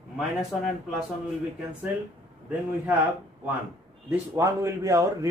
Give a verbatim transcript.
minus one and plus one will be cancelled. Then we have one. This one will be our